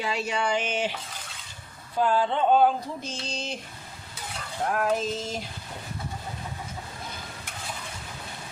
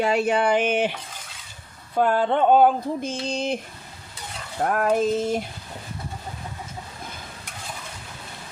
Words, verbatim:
ใหญ่ๆฝ่าละอองทุดีไก่